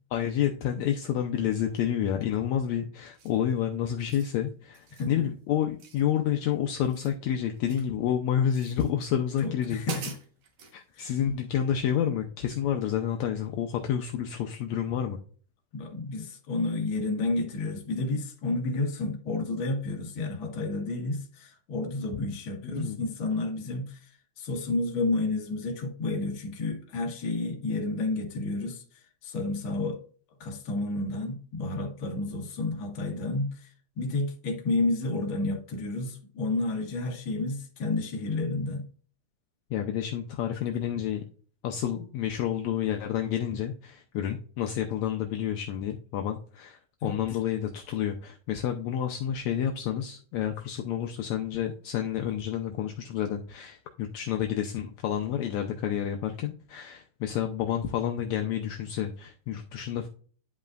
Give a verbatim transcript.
ayrıyetten ekstradan bir lezzetleniyor ya. İnanılmaz bir olayı var. Nasıl bir şeyse. Ne bileyim o yoğurdun içine o sarımsak girecek. Dediğin gibi o mayonez içine o sarımsak girecek. Sizin dükkanda şey var mı? Kesin vardır zaten Hatay'da. O Hatay usulü soslu dürüm var mı? Biz onu yerinden getiriyoruz. Bir de biz onu biliyorsun Ordu'da yapıyoruz. Yani Hatay'da değiliz. Ordu'da bu işi yapıyoruz. Hmm. İnsanlar bizim sosumuz ve mayonezimize çok bayılıyor. Çünkü her şeyi yerinden getiriyoruz. Sarımsağı Kastamonu'dan, baharatlarımız olsun Hatay'dan. Bir tek ekmeğimizi oradan yaptırıyoruz. Onun harici her şeyimiz kendi şehirlerinden. Ya bir de şimdi tarifini bilince asıl meşhur olduğu yerlerden gelince ürün nasıl yapıldığını da biliyor şimdi baban. Ondan Evet. dolayı da tutuluyor. Mesela bunu aslında şeyde yapsanız eğer fırsatın olursa sence seninle önceden de konuşmuştuk zaten. Yurt dışına da gidesin falan var ileride kariyer yaparken. Mesela baban falan da gelmeyi düşünse yurt dışında